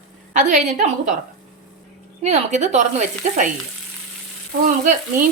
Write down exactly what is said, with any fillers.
അത് കഴിഞ്ഞിട്ട് നമുക്ക് തുറക്കാം. ഇനി നമുക്കിത് തുറന്ന് വെച്ചിട്ട് ഫ്രൈ ചെയ്യാം. അപ്പോൾ നമുക്ക് മീൻ